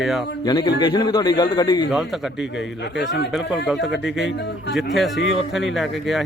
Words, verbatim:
ਯਾਨੀ ਕਿ ਲੋਕੇਸ਼ਨ ਵੀ ਤੁਹਾਡੀ ਗਲਤ ਕੱਢੀ ਗਈ? ਗਲਤ ਕੱਢੀ ਗਈ ਲੋਕੇਸ਼ਨ, ਬਿਲਕੁਲ ਗਲਤ ਕੱਢੀ ਗਈ। ਜਿੱਥੇ ਸੀ ਉੱਥੇ ਨਹੀਂ ਲੈ ਕੇ ਗਿਆ।